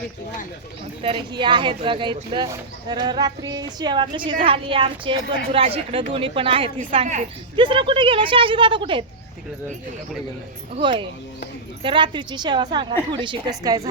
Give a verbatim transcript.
तर ही आहेत बघा इथलं. तर रात्री सेवा कशी झाली, आमचे बंधुराज इकडे दोन्ही पण आहेत, ही सांगतील. तिसरं कुठे गेलं? शहाजी दादा कुठे आहेत? होय. तर रात्रीची सेवा सांगा थोडीशी कसं काय झाली.